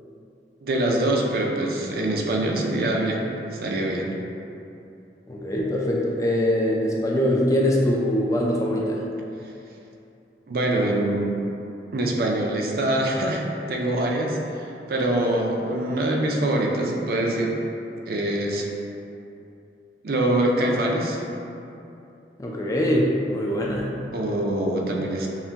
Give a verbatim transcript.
De las dos, pero pues en español sería bien, estaría bien. Ok, perfecto. En español, ¿quién es tu banda favorita? Bueno, en, en español está, tengo varias, pero una de mis favoritas se puede decir es lo Caifanes Ok, muy buena. o también es